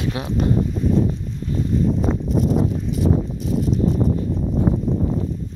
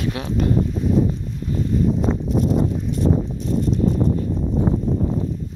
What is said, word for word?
Give up.